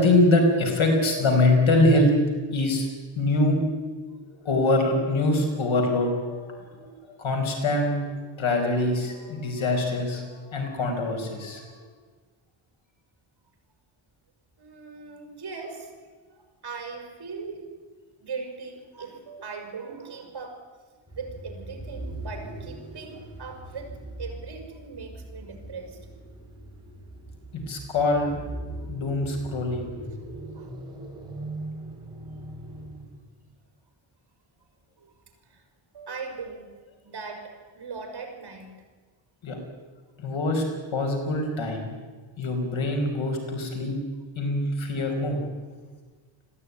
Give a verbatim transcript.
thing that affects the mental health is new over news overload, constant tragedies, disasters, and controversies. Mm, yes, I feel guilty if I don't keep up with everything, but keeping up with everything makes me depressed. It's called doom scrolling. I do that lot at night. Yeah. Worst possible time. Your brain goes to sleep in fear mode.